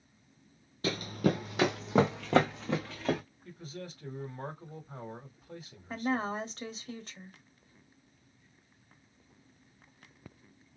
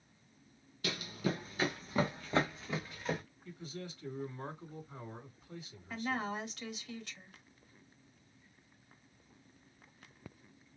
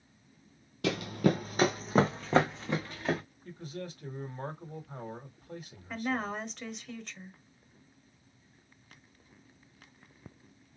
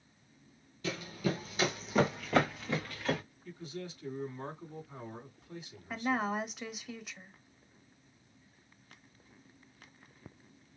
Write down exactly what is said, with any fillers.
He possessed a remarkable power of placing herself. And now, as to his future.